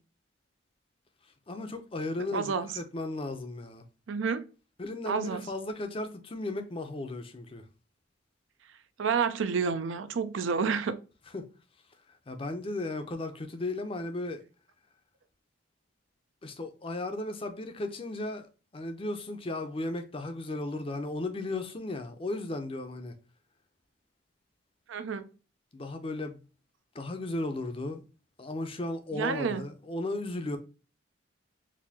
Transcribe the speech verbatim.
Ama çok ayarına Az dikkat az. etmen lazım ya. Hı hı. Birinden Az biri az. fazla kaçarsa tüm yemek mahvoluyor çünkü. Ben her türlü yiyorum ya. Çok güzel. Ya bence de yani o kadar kötü değil ama hani böyle işte o ayarda mesela biri kaçınca hani diyorsun ki ya bu yemek daha güzel olurdu. Hani onu biliyorsun ya. O yüzden diyorum hani Hı hı. daha böyle daha güzel olurdu. Ama şu an Yani olamadı. Ona üzülüyor.